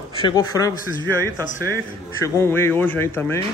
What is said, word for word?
Chegou frango esses dias aí, tá safe. Chegou um whey hoje aí também.